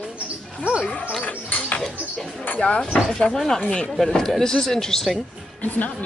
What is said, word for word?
No, you're fine. Yeah. It's definitely not meat, but it's good. This is interesting. It's not meat.